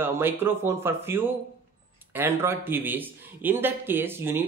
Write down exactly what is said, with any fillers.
uh, microphone for few Android T Vs. In that case, you need